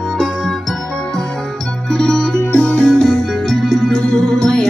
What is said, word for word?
ด้วย